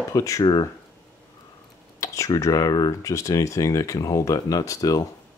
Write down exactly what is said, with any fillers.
Put your screwdriver, just anything that can hold that nut still,